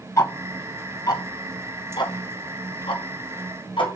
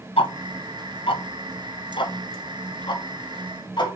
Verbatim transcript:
(no speech)